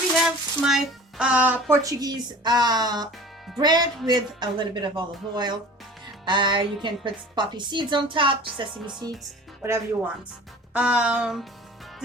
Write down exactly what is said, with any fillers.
We have my uh, Portuguese uh, bread with a little bit of olive oil. Uh, you can put poppy seeds on top, sesame seeds, whatever you want. Um,